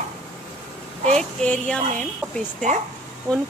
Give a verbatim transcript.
एक एरिया में ऑफिस थे, उन